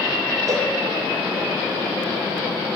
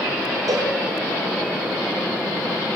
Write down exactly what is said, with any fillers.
(no speech)